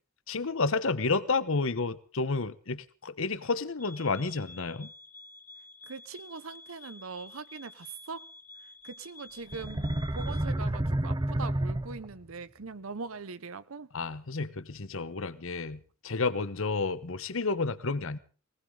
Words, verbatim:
친구가 살짝 밀었다고 이거 좀 이렇게 커 일이 커지는 건 좀 아니지 않나요? 그 친구 상태는 너 확인해 봤어? 그 친구 지금 보건소에 가가지고 아프다고 울고 있는데 그냥 넘어갈 일이라고? 아 선생님 그게 진짜 억울한 게 제가 먼저 뭐 시비 걸거나 그런 게 아니